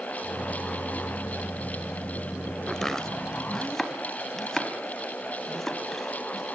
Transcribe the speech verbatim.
(no speech)